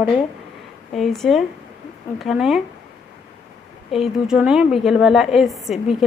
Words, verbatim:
পরে এই যে এখানে এই দুজনে বিকেলবেলা এসছে বিকেল